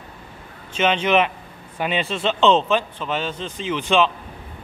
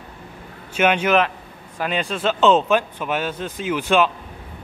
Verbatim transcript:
去完去完，三点四十二分，手排的是十一五次哦。